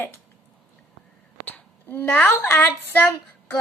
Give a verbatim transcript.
Now add some